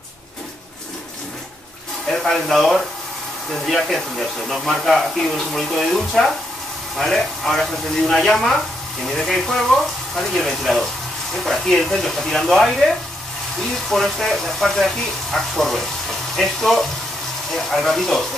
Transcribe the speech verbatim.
el calentador tendría que encenderse. Nos marca aquí un simbolito de ducha, ¿vale? Ahora se ha encendido una llama, que mide que hay fuego, ¿vale? Y el ventilador. ¿Eh? Por aquí el centro está tirando aire y por esta parte de aquí absorbe. Esto, eh, al ratito...